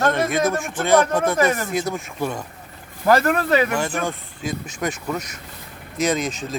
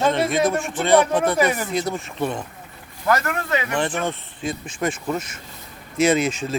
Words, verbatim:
Evet, yedi buçuk liraya patates yedi buçuk lira. Maydanoz da yedi buçuk. Maydanoz yetmiş beş kuruş. Diğer yeşillik